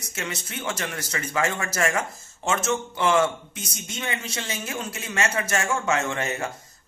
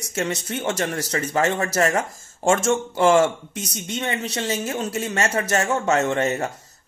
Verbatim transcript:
Chemistry और general studies, bio हट जाएगा, और जो पीसीबी में एडमिशन लेंगे उनके लिए मैथ हट जाएगा और बायो रहेगा।